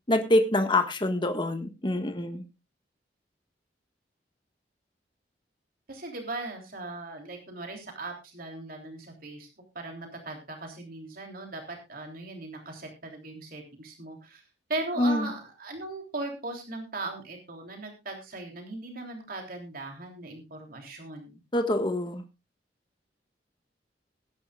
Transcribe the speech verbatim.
Nag-take ng action doon, mm. Kasi 'di ba sa like kunwari sa apps lalong-lalo na sa Facebook parang nata-tag ka kasi minsan 'no dapat ano 'yan, eh, naka-set talaga yung settings mo. Pero, Hmm. ah, anong purpose ng taong ito na nag-tag sa'yo ng hindi naman kagandahan na impormasyon? Totoo.